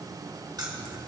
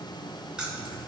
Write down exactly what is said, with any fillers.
(no speech)